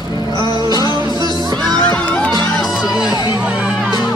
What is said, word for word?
I love the snow.